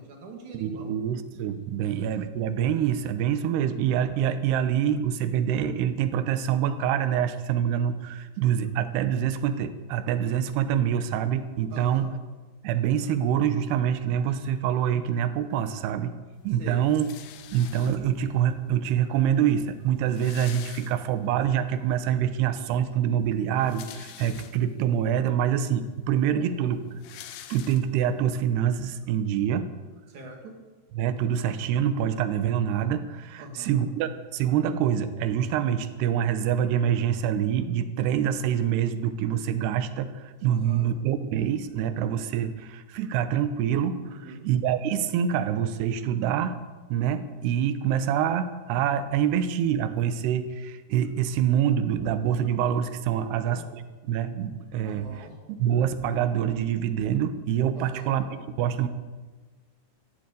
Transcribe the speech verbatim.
Isso, bem, é, é bem isso, é bem isso mesmo. E, a- e, a- e ali o C B D ele tem proteção bancária, né? Acho que se eu não me engano, duze- até duzentos e cinquenta, até duzentos e cinquenta mil, sabe? Então Aham, é bem seguro, justamente que nem você falou aí, que nem a poupança, sabe? Então, sei. então eu eu te, corre- eu te recomendo isso. Muitas vezes a gente fica afobado, já quer começar a investir em ações, fundo imobiliário, é, criptomoeda, mas assim, primeiro de tudo, tu tem que ter as tuas finanças em dia, Certo? né? Tudo certinho, não pode estar devendo nada. Aham, Segunda, segunda coisa é justamente ter uma reserva de emergência ali de três a seis meses do que você gasta no, aham. no teu mês, né? Para você ficar tranquilo. E Isso. aí sim, cara, você estudar, né? E começar a, a investir, a conhecer e- esse mundo do- da Bolsa de Valores, que são as ações, né? É, Aham. boas pagadoras de dividendo. E eu particularmente Aham. gosto.